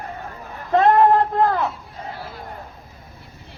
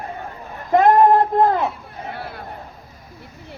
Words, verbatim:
शाळा वाचवा.